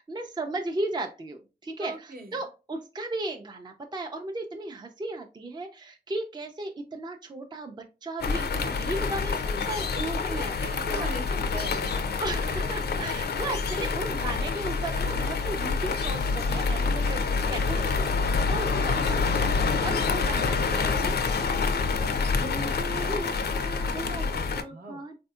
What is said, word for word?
मैं समझ ही जाती हूँ, ठीक है? ओके। तो उसका भी एक गाना पता है और मुझे इतनी हँसी आती है कि कैसे इतना छोटा बच्चा भी हिट गाने सुनता है, ओल्ड मैन भी गाने सुनता है। वो एक्चुअली उस गाने के ऊपर ना बहुत से यूट्यूब शॉर्ट्स बने हैं, एनिमेटेड कुछ कैटेगरी में, तो उसमें इतना हँसी और वो गाना सुनते हैं।